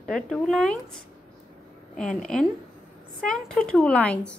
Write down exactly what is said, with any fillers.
two lines and in center two lines.